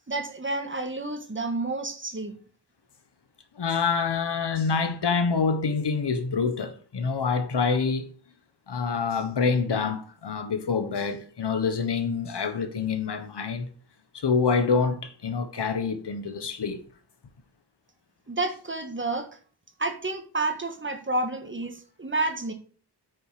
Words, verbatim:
That's when I lose the most sleep. Uh, nighttime overthinking is brutal. You know, I try uh, brain dump uh, before bed. You know, listening everything in my mind, so I don't you know carry it into the sleep. That could work. I think part of my problem is imagining.